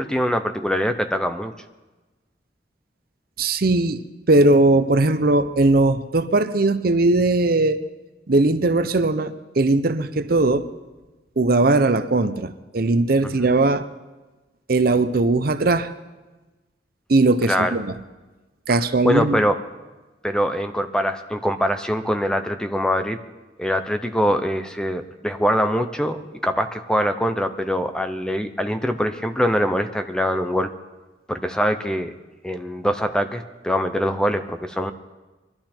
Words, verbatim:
tiene una particularidad que ataca mucho. Sí, pero por ejemplo, en los dos partidos que vi de, del Inter Barcelona, el Inter más que todo jugaba era la contra. El Inter Ujú. tiraba el autobús atrás y lo que Claro. sobra. Bueno, Casualmente, pero, pero en compara- en comparación con el Atlético de Madrid, el Atlético eh, se resguarda mucho y capaz que juega a la contra, pero al, al Inter, por ejemplo, no le molesta que le hagan un gol, porque sabe que en dos ataques te va a meter dos goles, porque son